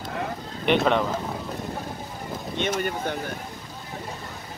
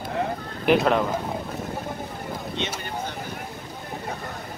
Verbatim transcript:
ये खड़ा हुआ, ये मुझे पसंद है।